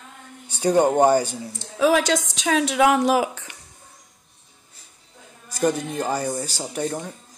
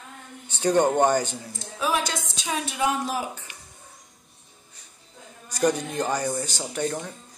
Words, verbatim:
Still got wires in them. Oh, I just turned it on, look. It's got the new iOS update on it.